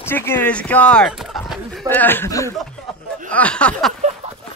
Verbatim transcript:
chicken in his car.